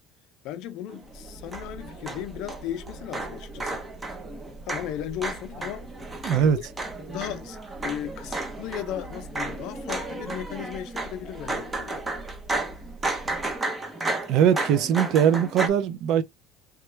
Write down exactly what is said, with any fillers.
Bence bunun seninle aynı fikirdeyim. Biraz değişmesi lazım açıkçası. Tamam eğlence olsun ama evet. Daha e, kısıtlı ya da nasıl diyeyim, daha farklı bir mekanizma işletilebilir bence. Evet kesinlikle. Eğer bu kadar